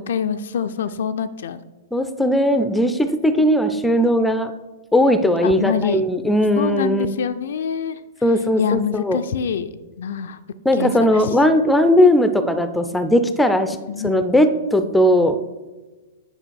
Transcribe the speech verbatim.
わかります。そうそう、そうなっちゃう。そうするとね、実質的には収納が多いとは言い難い。うそうなんですん。よね。そうそういや、そう難そしいな、物う。なんか件そ探のワし。ン、ワンルームとかだとさ、できたらしそのベッドと